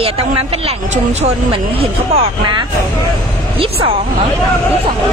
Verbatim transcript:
ตรงนั้นเป็นแหล่งชุมชนเหมือนเห็นเขาบอกนะยี่สิบสองเหรอยี่สิบสอง